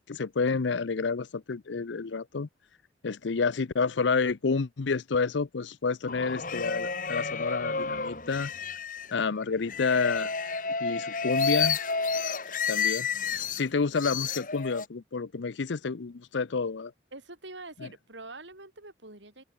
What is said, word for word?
que se pueden alegrar bastante el, el rato. Este, ya si te vas a hablar de cumbias, todo eso, pues puedes tener este, a, a la Sonora Dinamita, a Margarita y su cumbia también. Si te gusta la música cumbia, por lo que me dijiste, te gusta de todo, ¿verdad? Eso te iba a decir, eh. probablemente me podría llegar